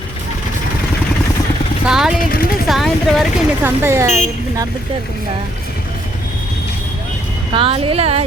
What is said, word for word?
காலையிலேருந்து சாயந்தரம் வரைக்கும் இங்கே சந்தை இருந்து நடந்துகிட்டே இருக்குங்க. காலையில்